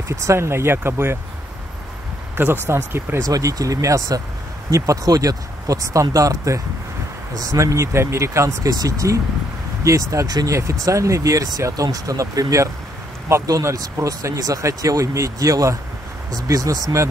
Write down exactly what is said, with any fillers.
Официально якобы казахстанские производители мяса не подходят под стандарты знаменитой американской сети. Есть также неофициальные версии о том, что, например, Макдональдс просто не захотел иметь дело с бизнесменом